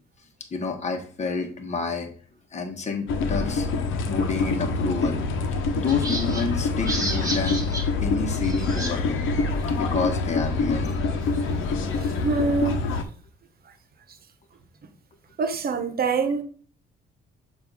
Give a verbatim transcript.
You know, I felt my ancestors nodding in approval. Those moments stick more than any scenic overview because they are real. But sometimes